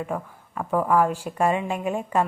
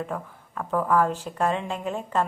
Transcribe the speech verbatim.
കേട്ടോ. അപ്പോൾ ആവശ്യക്കാരുണ്ടെങ്കിൽ